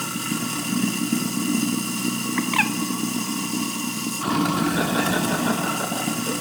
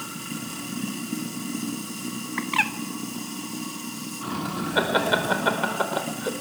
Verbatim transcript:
(no speech)